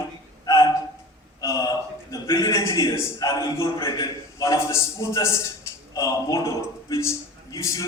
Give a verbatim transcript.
and uh, the brilliant engineers have incorporated one of the smoothest uh, motor which gives you